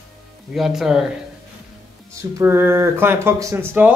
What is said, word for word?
We got our super clamp hooks installed.